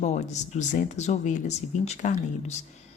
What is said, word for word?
bodes, duzentas ovelhas e vinte carneiros,